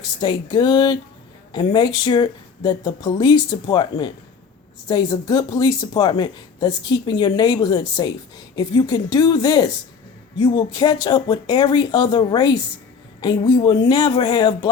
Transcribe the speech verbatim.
stay good, and make sure that the police department stays a good police department that's keeping your neighborhood safe. If you can do this, you will catch up with every other race, and we will never have black